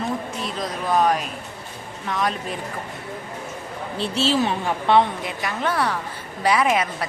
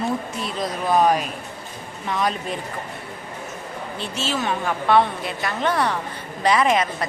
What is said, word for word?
நூற்றி இருபது ரூபாய் நாலு பேருக்கும். நிதியும் அவங்க அப்பாவும் இங்கே இருக்காங்களா, வேறு யாரும்